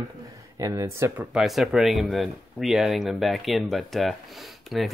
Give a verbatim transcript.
and then separ by separating them, then re-adding them back in. But uh, if